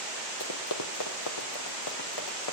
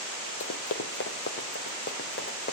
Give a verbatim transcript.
(no speech)